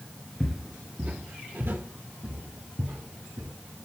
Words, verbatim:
(no speech)